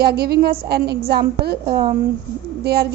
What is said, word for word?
They are giving us an example. Um, they are